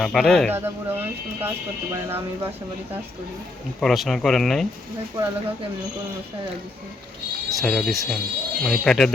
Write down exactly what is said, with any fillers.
পারে? দাদা বুড়া মানুষ কোনো কাজ করতে পারে না, আমি বাসা বাড়ি কাজ করি। পড়াশোনা করেন নাই? ভাই পড়ালেখা কেমনে করবো, সাইরা দিছি। সাইরা দিছেন মানে পেটের